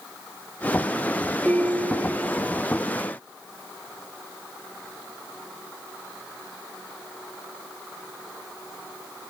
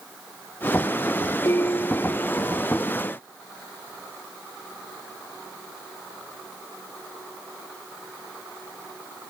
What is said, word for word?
(no speech)